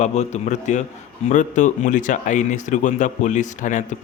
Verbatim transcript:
बाबत मृत मृत मुलीच्या आईने श्रीगोंदा पोलीस ठाण्यात